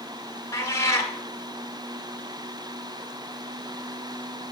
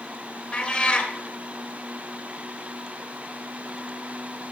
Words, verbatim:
(no speech)